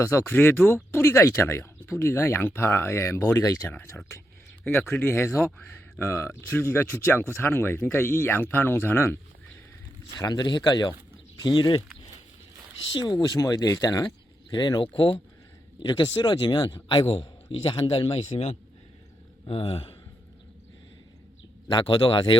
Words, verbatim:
그래서 그래도 뿌리가 있잖아요. 뿌리가 양파에 머리가 있잖아요. 저렇게. 그러니까 그리해서 어, 줄기가 죽지 않고 사는 거예요. 그러니까 이 양파 농사는 사람들이 헷갈려. 비닐을 씌우고 심어야 돼. 일단은 그래 놓고 이렇게 쓰러지면 아이고 이제 한 달만 있으면 어, 나 걷어가세요.